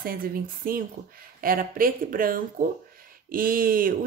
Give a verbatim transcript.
mil novecentos e vinte e cinco era preto e branco e o